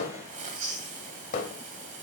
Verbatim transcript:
(no speech)